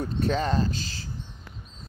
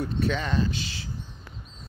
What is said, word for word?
Cash.